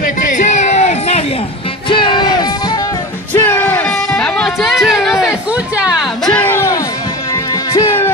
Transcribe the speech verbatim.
Cheers, Nadia. Cheers. Cheers. Vamos, Cheers. No se escucha. Vamos. Cheers. Cheers.